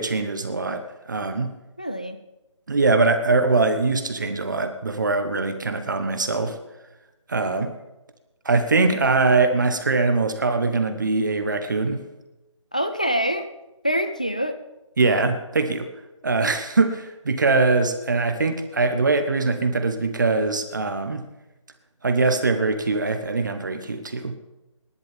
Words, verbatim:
changes a lot. Um, Really? yeah, but I, I well, I used to change a lot before I really kind of found myself. Um, I think I my spirit animal is probably gonna be a raccoon. Okay. Very cute. Yeah, thank you. Uh, because, and I think I, the way the reason I think that is because um, I guess they're very cute. I, I think I'm very cute too.